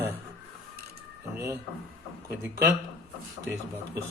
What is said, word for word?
समझे? कोई दिक्कत तो इस बात को